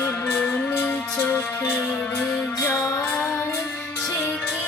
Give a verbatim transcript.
বলি চোখের জল সে